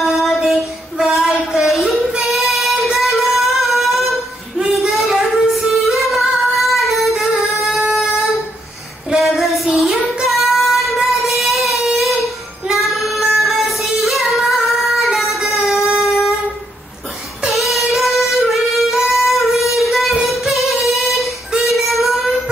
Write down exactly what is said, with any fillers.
வாழ்க்கையின் வேர்களோ மிக ரகசியமானது. ரகசியம் காண்பதே நம் அவசியமானது. தேடல் உள்ள உயிர்களுக்கே தினமும்